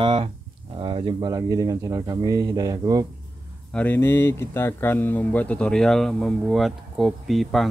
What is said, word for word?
Uh, jumpa lagi dengan channel kami Hidayah Group. Hari ini kita akan membuat tutorial membuat kopi pang.